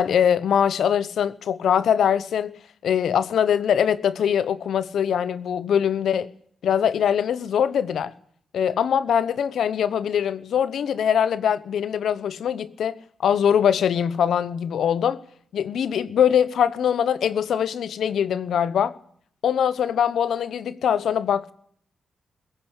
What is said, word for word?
eee, maaş alırsın, çok rahat edersin. Eee, aslında dediler evet datayı okuması yani bu bölümde biraz daha ilerlemesi zor dediler. Eee, ama ben dedim ki hani yapabilirim. Zor deyince de herhalde ben benim de biraz hoşuma gitti. Az zoru başarayım falan gibi oldum. Ya- Bir, bir böyle farkında olmadan ego savaşının içine girdim galiba. Ondan sonra ben bu alana girdikten sonra bak